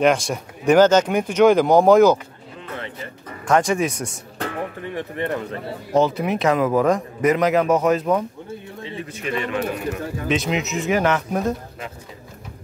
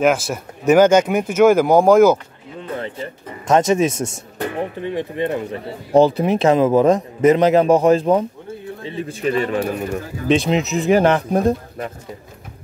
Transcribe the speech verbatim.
Yaxshi. Demak, dokumenti joyida, muammo yo'q. Aka. Qancha deysiz? olti ming o'tib beramiz aka. olti ming kami bor-a? Bermagan bahoyingiz bormi? ellik uch ga bermadim buni. besh ming uch yuz ga naqdmidi? Naqd.